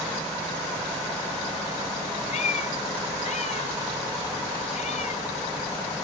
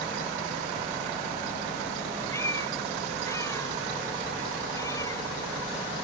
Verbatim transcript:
(no speech)